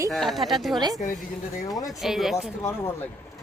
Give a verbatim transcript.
কাঁথাটা ধরে এই দেখেন